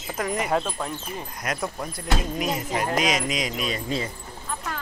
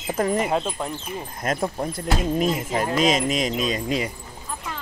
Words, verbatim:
पता नहीं है तो पंच है तो पंच लेकिन नहीं है शायद नहीं है नहीं है नहीं है नहीं है